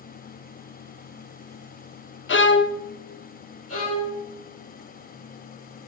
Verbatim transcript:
(no speech)